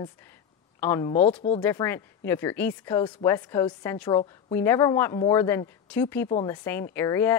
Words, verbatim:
on multiple different, you know, if you're East Coast, West Coast, Central, we never want more than two people in the same area